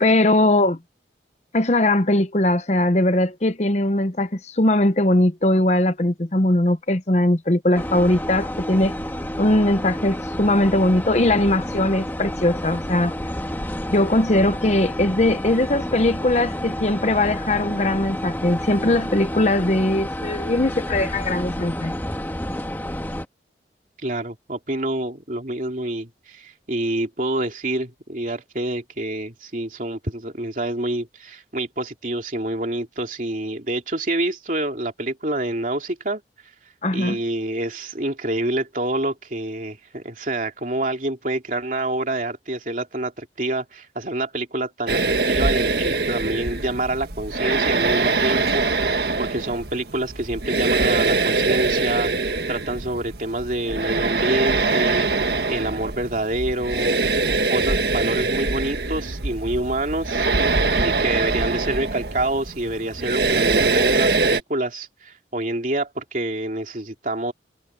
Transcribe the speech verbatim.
pero es una gran película, o sea, de verdad que tiene un mensaje sumamente bonito, igual La Princesa Mononoke es una de mis películas favoritas, que tiene un mensaje sumamente bonito y la animación es preciosa, o sea, yo considero que es de, es de esas películas que siempre va a dejar un gran mensaje, siempre las películas de Disney siempre dejan grandes mensajes. Claro, opino lo mismo y, y puedo decir y dar fe de que sí, son pens- mensajes muy, muy positivos y muy bonitos. Y de hecho sí he visto la película de Náusica Ajá. y es increíble todo lo que, o sea, cómo alguien puede crear una obra de arte y hacerla tan atractiva, hacer una película tan atractiva y, y también llamar a la conciencia al mismo tiempo, porque son películas que siempre llaman a la conciencia, tratan sobre temas del medio ambiente, el amor verdadero, cosas, valores muy bonitos y muy humanos y que deberían de ser recalcados y debería ser lo que nos mueve las películas hoy en día porque necesitamos